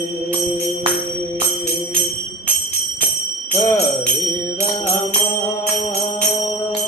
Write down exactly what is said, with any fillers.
Hare Rama